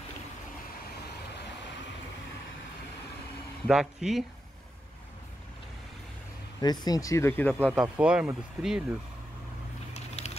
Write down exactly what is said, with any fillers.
Daqui, nesse sentido aqui da plataforma, dos trilhos,